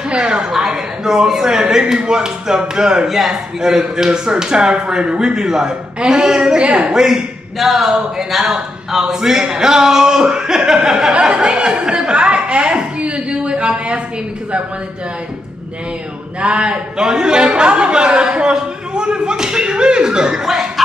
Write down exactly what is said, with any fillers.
terrible. I you know what I'm saying? They be wanting stuff done. Yes, we do. A, in a certain time frame, and we be like, and man, they yeah. can wait. No, and I don't always see. No. But the thing is, is, if I ask you to do it, I'm asking because I want it done now, not. No, you ain't got to cross. What the fuck you think it is, though? Wait.